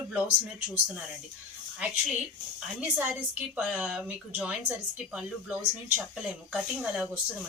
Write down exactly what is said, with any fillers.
Blouse మీరు చూస్తున్నారండి. Actually అన్ని శారీస్కి మీకు జాయింట్ శారీస్కి పళ్ళు బ్లౌజ్ మేము చెప్పలేము, కటింగ్ అలాగ వస్తుంది